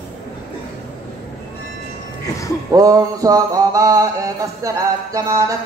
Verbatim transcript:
ओम Somova एकस्य राज्यमानः